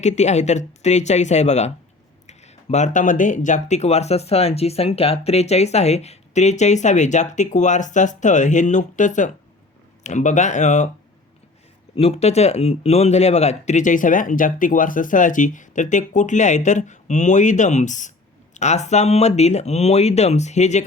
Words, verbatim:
किती आहे तर त्रेचाळीस आहे बघा. भारतामध्ये जागतिक वारसा स्थळांची संख्या त्रेचाळीस आहे. त्रेचाळीसावे जागतिक वारसा स्थळ हे नुकतंच बघा नुकतंच नोंद झाली आहे बघा त्रेचाळीसाव्या जागतिक वारसा स्थळाची. तर ते कुठले आहे तर मोईदम्स, आसाममधील मोईदम्स हे जे